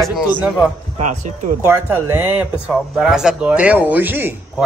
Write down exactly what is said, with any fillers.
Faz de tudo, né, vó? Faço de tudo. Corta lenha, pessoal. Braço Mas dói. Até hoje...